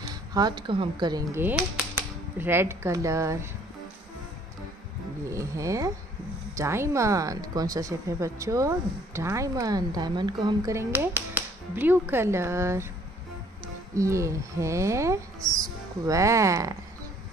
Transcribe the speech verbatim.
Heart को हम करेंगे रेड कलर। ये है डायमंड। कौन सा शेप है बच्चों? डायमंड। डायमंड को हम करेंगे ब्लू कलर। ये है स्क्वायर।